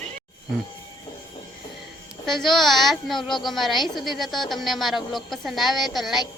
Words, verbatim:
તો જો આજનો વ્લોગ અમારો અહીં સુધી હતો. તમને અમારો વ્લોગ પસંદ આવે તો લાઈક